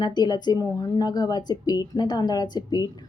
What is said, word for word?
ना तेलाचे मोहन, ना गव्हाचे पीठ, ना तांदळाचे पीठ.